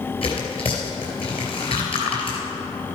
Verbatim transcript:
(no speech)